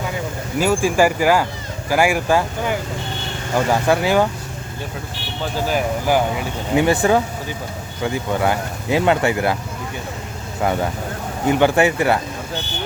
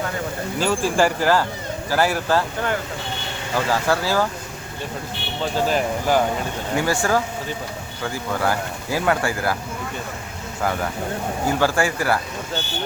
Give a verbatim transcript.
ನೀವು ತಿಂತಾ ಇರ್ತೀರಾ? ಚೆನ್ನಾಗಿರುತ್ತಾ? ಚೆನ್ನಾಗಿರುತ್ತೆ. ಹೌದಾ ಸರ್? ನೀವು ಫ್ರೆಂಡ್ಸ್ ತುಂಬ ಜನ ಎಲ್ಲ ಹೇಳಿದ್ದಾರೆ. ನಿಮ್ಮ ಹೆಸರು? ಪ್ರದೀಪ್ ಅಂತ. ಪ್ರದೀಪ್ ಅವರಾ? ಏನು ಮಾಡ್ತಾ ಇದ್ದೀರಾ? ಹೌದಾ, ಇಲ್ಲಿ ಬರ್ತಾ ಇರ್ತೀರಾ? ಬರ್ತಾ ಇರ್ತೀವಿ.